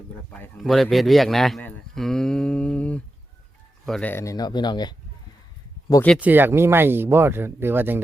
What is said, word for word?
บ่ได้ไปทางบ่ได้ไปเวียกนะอืมบ่ได้อันนี้เนาะพี่น้องเอ้ยบ่คิดสิอยากมีใหม่อีกบ่หรือว่าจัง